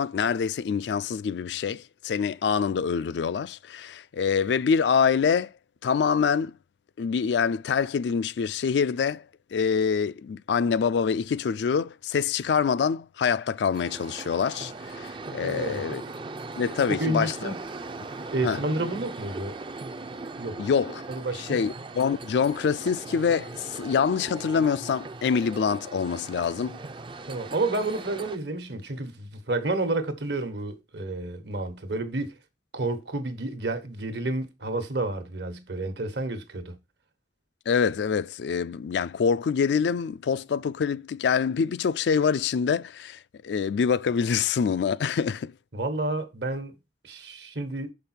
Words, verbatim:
neredeyse imkansız gibi bir şey. Seni anında öldürüyorlar. Ee, ve bir aile tamamen bir yani terk edilmiş bir şehirde e, anne baba ve iki çocuğu ses çıkarmadan hayatta kalmaya çalışıyorlar. Ee, ve tabii ki başta. E, Sandra Bullock muydu? Yok. Yok. Şey, John, John Krasinski ve yanlış hatırlamıyorsam Emily Blunt olması lazım. Tamam. Ama ben bunu fragmanı izlemişim. Çünkü fragman olarak hatırlıyorum bu e, mantığı. Böyle bir korku, bir ge- gerilim havası da vardı birazcık, böyle enteresan gözüküyordu. Evet evet Ee, yani korku gerilim post apokaliptik yani bir birçok şey var içinde. Ee, bir bakabilirsin ona. Valla ben şimdi